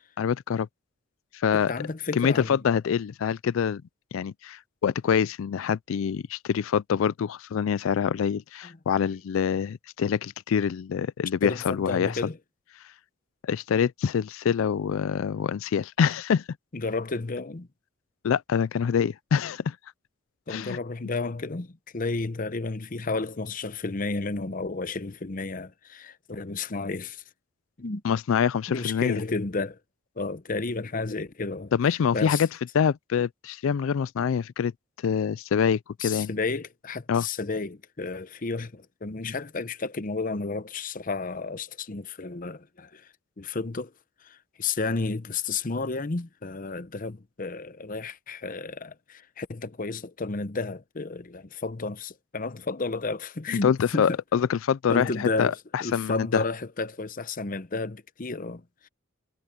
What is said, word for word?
عربيات الكهرباء. انت عندك فكرة فكمية عن. الفضة هتقل، فهل كده يعني وقت كويس إن حد يشتري فضة برضو، خاصة إن هي سعرها قليل وعلى الاستهلاك الكتير اللي اللي اشتريت بيحصل فضة قبل وهيحصل؟ كده؟ اشتريت سلسلة و... وأنسيال. جربت تبيعهم؟ لا، ده كانوا هدية. طب جرب روح بيعهم كده، تلاقي تقريبا في حوالي خمستاشر في المية منهم أو عشرين في المية صناعية. مصنعية خمستاشر في المية؟ مشكلة ده. اه تقريبا حاجة زي كده. طب ماشي، ما هو في حاجات بس في الدهب بتشتريها من غير مصنعية، فكرة آه، السبائك وكده يعني. السبايك، حتى اه. السبايك آه، في واحدة مش عارف، مش متأكد من الموضوع ده، أنا ما جربتش الصراحة استثمر في ال- الفضة. بس يعني كاستثمار يعني فالذهب آه، رايح آه، حتة كويسة أكتر من الذهب. آه، يعني الفضة نفس، أنا قلت فضة ولا ذهب؟ انت قلت ف... قصدك الفضة قلت رايح لحتة الذهب. أحسن من الفضة الدهب. رايح حتة كويسة أحسن من الذهب بكتير. اه